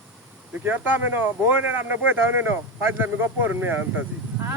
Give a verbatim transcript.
তুই কি আর তামে ন বই না আপনি বই তাহলে ন ফাইজলামি গপ করুন মেয়ে আনতাছি